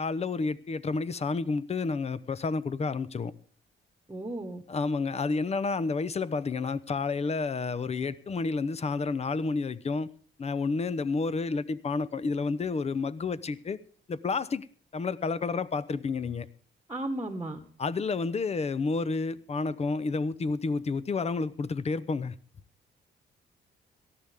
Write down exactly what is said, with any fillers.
காலைல ஒரு எட்டு, எட்டரை மணிக்கு சாமி கும்பிட்டு நாங்க பிரசாதம் குடுக்க ஆரம்பிச்சுருவோம். ஓ! ஆமாங்க. அது என்னன்னா, அந்த வயசுல பார்த்தீங்கன்னா, காலையில ஒரு எட்டு மணிலேருந்து சாயந்தரம் நாலு மணி வரைக்கும், நான் ஒண்ணு இந்த மோரு, இல்லாட்டி பானகம் இதில வந்து ஒரு மக்கு வச்சுக்கிட்டு, இந்த பிளாஸ்டிக் டம்ளர் கலர் கலரா பார்த்துருப்பீங்க நீங்க. ஆமாமா. அதில வந்து மோரு, பானகம் இத ஊத்தி, ஊத்தி, ஊத்தி, ஊத்தி வரவங்களுக்கு குடுத்துக்கிட்டே இருப்போங்க.